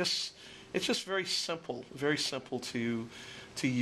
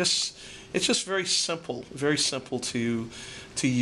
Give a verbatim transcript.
It's, it's just very simple, very simple to, to use.